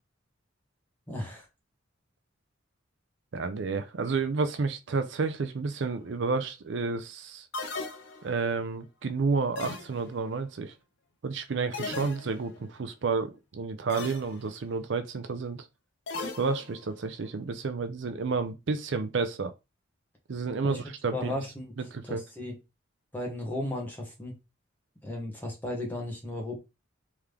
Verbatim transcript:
Ja, nee. Also was mich tatsächlich ein bisschen überrascht ist ähm, Genua achtzehnhundertdreiundneunzig. Und die spielen eigentlich schon sehr guten Fußball in Italien und dass sie nur dreizehnter sind, überrascht mich tatsächlich ein bisschen, weil die sind immer ein bisschen besser. Die sind immer Ich so finde es stabil im überraschend, dass Mittelfeld. die beiden Rom-Mannschaften ähm, fast beide gar nicht in Europa